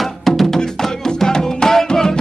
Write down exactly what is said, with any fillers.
(no speech)